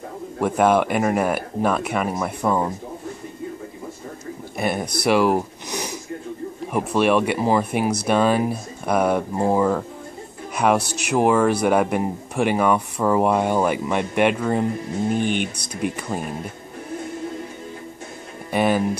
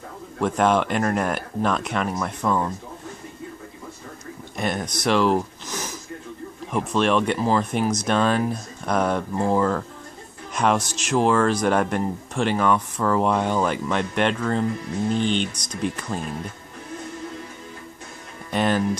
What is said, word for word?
without internet, not counting my phone. And so hopefully I'll get more things done, uh, more house chores that I've been putting off for a while. Like my bedroom needs to be cleaned. And